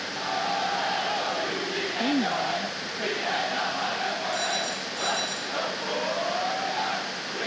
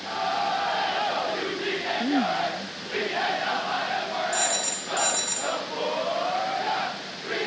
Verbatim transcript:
mm